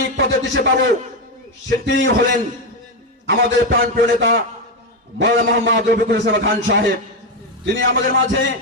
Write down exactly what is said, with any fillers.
পথে দিশে পাবো সেটি হলেন আমাদের প্রাণপ্রিয় নেতা মৌলানা মোহাম্মদ রফিকুল ইসলাম খান সাহেব। তিনি আমাদের মাঝে